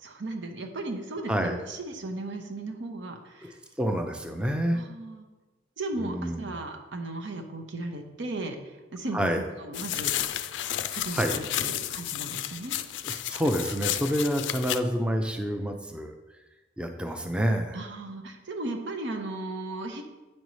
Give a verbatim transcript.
そうなんです。やっぱりね、そうですね、はい。嬉しいでしょうね、お休みの方が。そうなんですよね。ああ。じゃあうーもうん。朝、あの、早く起きられて、洗濯はい。物をまず片はい。付けるっていう感じなんですかね？そうですね。それが必ず毎週末やってますね。ああ、でもやっぱりあの、へ